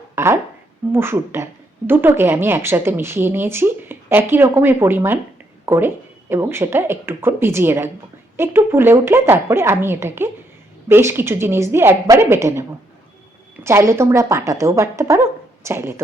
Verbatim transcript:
আর মুসুর ডাল দুটোকে আমি একসাথে মিশিয়ে নিয়েছি একই রকমের পরিমাণ করে এবং সেটা একটুক্ষণ ভিজিয়ে রাখবো। একটু ফুলে উঠলে তারপরে আমি এটাকে বেশ কিছু জিনিস দিয়ে একবারে বেটে নেব। চাইলে তোমরা পাটাতেও বাটতে পারো, চাইলে তো